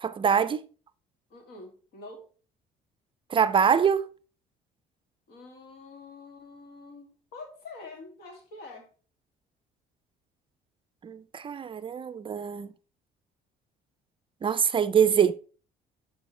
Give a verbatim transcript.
Faculdade? Mm-mm. No. Trabalho? Hum, pode ser, acho que é. Hum, Caramba. Nossa, aí desenho.